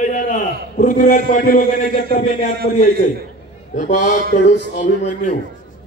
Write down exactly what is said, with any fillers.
पृथ्वीराज पाटील व गणेश जगताप यांनी आतमध्ये यायचंय. हे पहा कडूस अभिमन्यू